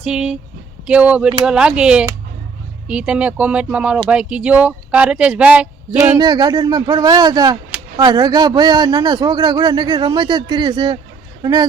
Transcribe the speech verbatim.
પછી કેવો વિડીયો લાગે ઈ તમે કોમેન્ટમાં મારો ભાઈ કીજો. કા રીતેશભાઈ જો અમે ગાર્ડનમાં ફરવા આવ્યા હતા, આ રગા ભાઈ આ નાના છોકરા ઘોડા નકરી રમત જ કરી છે અને